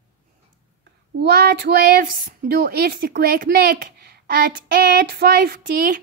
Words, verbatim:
What waves do earthquakes make at eight fifty